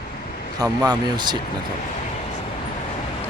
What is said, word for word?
คำว่ามิวสิกนะครับ